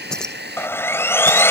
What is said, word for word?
(no speech)